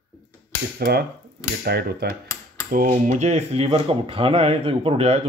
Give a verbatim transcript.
इस तरह ये टाइट होता है। तो मुझे इस लीवर को उठाना है, तो ऊपर उठ जाए तो